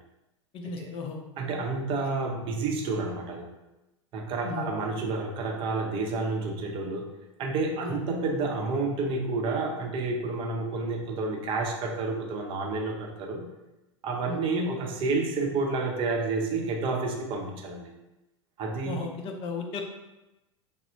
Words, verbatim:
Business. ఓహో! అంటే అంత బిజీ స్టోరనమాట అది. రకరకాల హుహు. మనుషులు, రకరకాల దేశాల నుంచి వచ్చేటోళ్ళు. అంటే అంత ఓకే. పెద్ద అమౌంట్‌ని కూడా అంటే ఇప్పుడు మనం కొన్ని కొంతమంది క్యాష్ కడతారు. కొంతమంది ఆన్‌లైన్‌లో కడతారు. హ్మ్. అవన్నీ ఒక సేల్స్ రిపోర్ట్ లాగా తయారు చేసి హెడ్ ఆఫీస్‌కి పంపించాలండి. అది ఓహో! ఇదొక ఉద్యోగం.